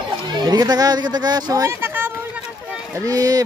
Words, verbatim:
Jadi kita ka, jadi kita ka, sumay. Jadi